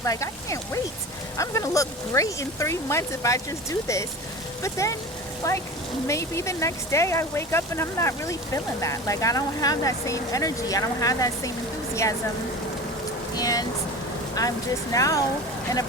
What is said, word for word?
Like, I can't wait. I'm gonna look great in three months if I just do this. But then, like, maybe the next day I wake up and I'm not really feeling that. Like, I don't have that same energy. I don't have that same enthusiasm. And I'm just now in a